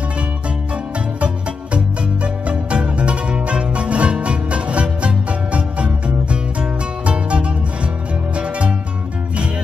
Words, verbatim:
(no speech)